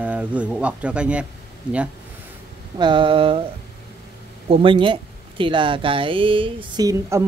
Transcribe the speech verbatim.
gửi bộ bọc cho các anh em nhé. uh, Của mình ấy thì là cái sim âm